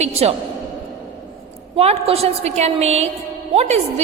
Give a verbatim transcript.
picture. What questions we can make? What is this?